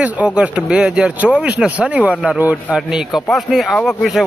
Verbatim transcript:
August બે હજાર ચોવીસ ના શનિવારના રોજ આજની કપાસની આવક વિશે